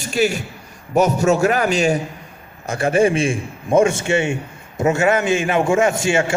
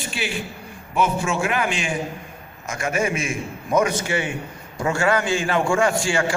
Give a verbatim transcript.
bo w programie Akademii Morskiej, w programie inauguracji